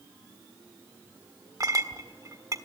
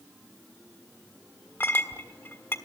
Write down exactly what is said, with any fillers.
(no speech)